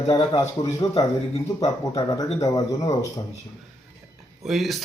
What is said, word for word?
যারা কাজ করেছিল তাদেরই কিন্তু প্রাপ্য টাকাটাকে দেওয়ার জন্য ব্যবস্থা হয়েছিল। ওই